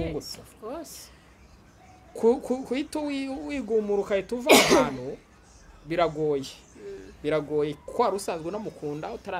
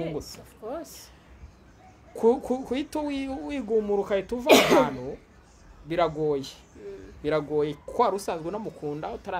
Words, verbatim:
Yes, of course. Kuhita wigumura ukahita uva ahantu biragoye biragoye kwa rusanzwe namukunda